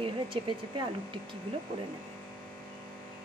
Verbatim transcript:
এইভাবে চেপে চেপে আলুর টিক্কিগুলো করে নেব।